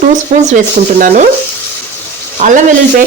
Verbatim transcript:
Two spoons వేసుకుంటున్నాను. అల్లం వెల్లుల్లి పేస్ట్